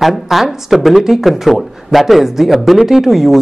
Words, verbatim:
and, and stability control, that is the ability to use